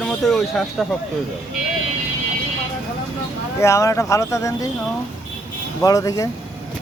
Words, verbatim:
মতো ওই শ্বাসটা শক্ত হয়ে যাবে। এ আমার একটা ভালো তা দেন দিন বড় থেকে।